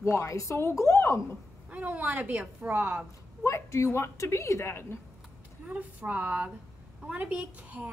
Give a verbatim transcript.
Why so glum? I don't want to be a frog. What do you want to be then? Not a frog. I want to be a cat.